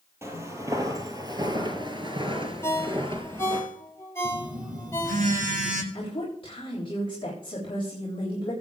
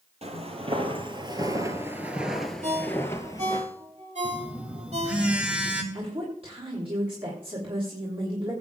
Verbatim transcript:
At what time do you expect Sir Percy and Lady Bletchley